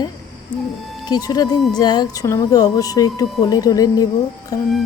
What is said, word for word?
কিছুটা দিন যাক, সোনামাকে অবশ্যই একটু কোলে টোলে নেব, কারণ